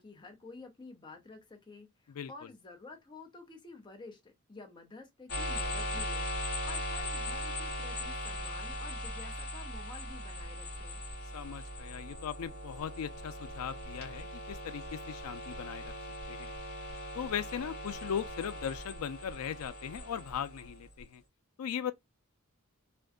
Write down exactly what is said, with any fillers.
कि हर कोई अपनी बात रख सके और बिल्कुल। जरूरत हो तो किसी वरिष्ठ या मध्यस्थ की मदद भी लें और हर धर्म के प्रति सम्मान और जिज्ञासा का माहौल भी बनाए रखें। समझ गया। ये तो आपने बहुत ही अच्छा सुझाव दिया है कि किस तरीके से शांति बनाए रख सकते हैं। तो वैसे ना कुछ लोग सिर्फ दर्शक बनकर रह जाते हैं और भाग नहीं लेते हैं। तो ये बत